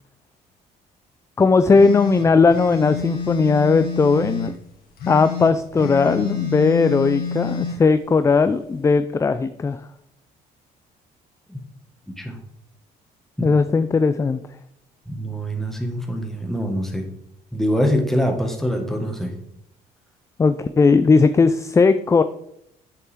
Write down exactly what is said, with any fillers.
¿Cómo se denomina la novena sinfonía de Beethoven? A, pastoral; B, heroica; C, coral; D, trágica. Mucho. Eso está interesante. Novena sinfonía. No, no sé. Digo a decir que la da pastoral, pero no sé. Ok, dice que es C, coral.